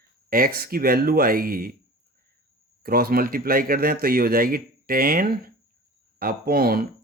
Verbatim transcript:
x की value आएगी, cross multiply कर दें तो ये हो जाएगी टेन अपॉन